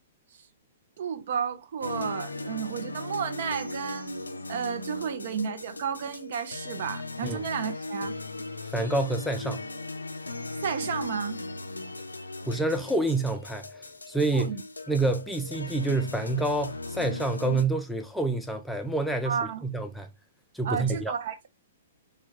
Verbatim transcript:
不包括，嗯，我觉得莫奈跟呃最后一个应该叫高根应该是吧？然后中间两个是谁啊？梵高和塞尚。塞尚吗？不是，他是后印象派，所以那个 B、C、D 就是梵高、塞尚、高更都属于后印象派，莫奈就属于印象派，就不太一样。